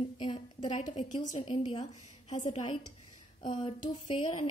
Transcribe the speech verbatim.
Uh, the right of accused in India has a right uh, to fair and